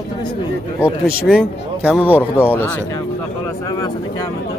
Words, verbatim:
oltmish ming kami bor xudo xolasa. Xudo xolasa hammasini kamida